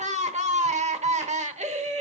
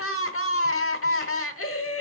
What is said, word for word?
(no speech)